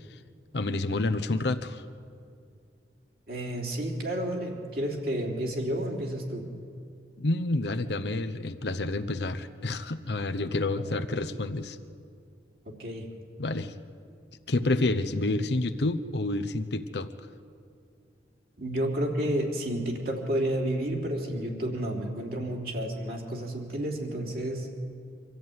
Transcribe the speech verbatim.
Amenicemos la noche un rato. Eh, sí, claro, vale. ¿Quieres que empiece yo o empiezas tú? Mm, dale, dame el, el placer de empezar. A ver, yo quiero saber qué respondes. Ok. Vale. ¿Qué prefieres, vivir sin YouTube o vivir sin TikTok? Yo creo que sin TikTok podría vivir, pero sin YouTube no. Me encuentro muchas más cosas útiles, entonces